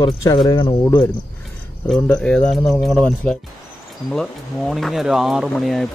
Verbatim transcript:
കുറച്ച് അകലെ അങ്ങനെ ഓടുമായിരുന്നു. അതുകൊണ്ട് ഏതാണെന്ന് നമുക്ക് അങ്ങോട്ട് മനസ്സിലായി. നമ്മൾ മോർണിംഗ് ഒരു ആറ് മണിയായപ്പോൾ